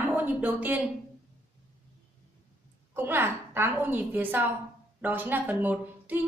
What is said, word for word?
tám ô nhịp đầu tiên cũng là tám ô nhịp phía sau, đó chính là phần một. Tuy